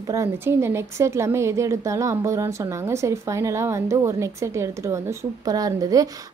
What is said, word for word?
சூப்பராக இருந்துச்சு. இந்த நெக் செட் எல்லாமே எது எடுத்தாலும் ஐம்பது ரூபான்னு சொன்னாங்க. சரி ஃபைனலாக வந்து ஒரு நெக் செட் எடுத்துகிட்டு வந்து சூப்பராக இருந்தது.